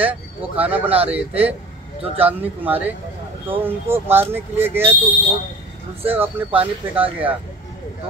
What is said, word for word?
वो खाना बना रहे थे जो चांदनी कुमारी, तो उनको मारने के लिए गए तो उनसे अपने पानी फेंका गया। तो